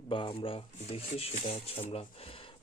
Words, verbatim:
বা আমরা দেখি সেটা হচ্ছে আমরা